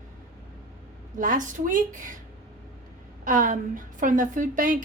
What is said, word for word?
last week um, from the food bank.